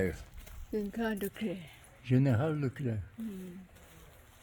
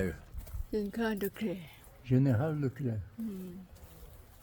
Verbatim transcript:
Général Leclerc. Général Leclerc. Mm.